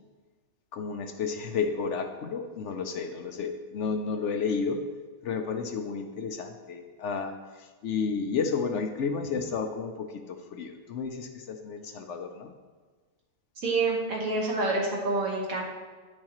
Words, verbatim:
como una especie de oráculo, no lo sé, no lo sé, no, no lo he leído, pero me pareció muy interesante. Ah, y, y eso, bueno, el clima sí ha estado como un poquito frío. Tú me dices que estás en El Salvador, ¿no? Sí, aquí en El Salvador está como bien